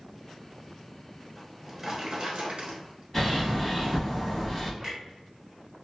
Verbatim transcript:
(no speech)